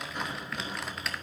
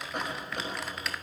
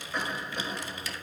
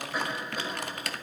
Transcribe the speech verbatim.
(no speech)